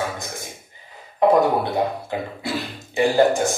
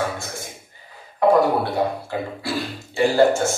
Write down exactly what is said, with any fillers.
അപ്പോൾ അതുകൊണ്ട് ഇതാ കണ്ടു എൽ എച്ച് എസ്